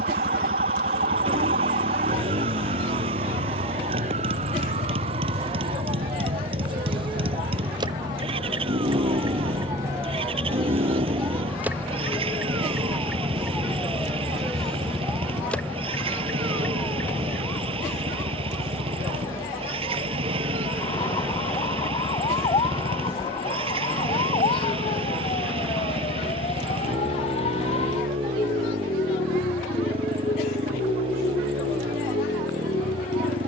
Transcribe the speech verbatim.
(no speech)